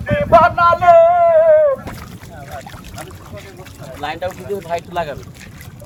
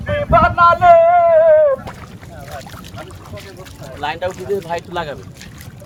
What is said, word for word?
বানালে লাইনটা উঠে ভাই একটু লাগাবে।